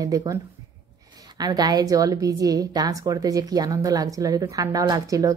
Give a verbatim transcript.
দেখুন আর গায়ে জল ভিজিয়ে ডান্স করতে যে কি আনন্দ লাগছিল, আর একটু ঠান্ডাও লাগছিল।